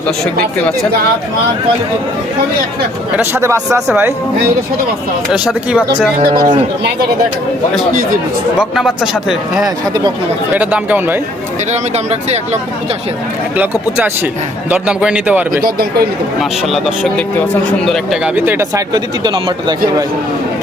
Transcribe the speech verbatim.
দর্শক দেখতে পাচ্ছেন এটার সাথে বাচ্চা আছে ভাই? এর সাথে কি বাচ্চা? বকনা বাচ্চার সাথে? হ্যাঁ সাথে বকনা বাচ্চা। এটার দাম কেমন ভাই? এটার আমি দাম রাখছি এক লক্ষ পঁচাশি এক লক্ষ পঁচাশি দরদাম করে নিতে পারবে? দরদাম করে নিতে পারবে। মাশাআল্লাহ দর্শক দেখতে পাচ্ছেন সুন্দর একটা গাভী। তো এটা সাইড করে দিই, তৃতীয় নম্বরটা দেখি ভাই।